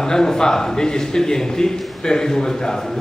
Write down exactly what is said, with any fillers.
Andranno fatti degli espedienti per ridurre il traffico.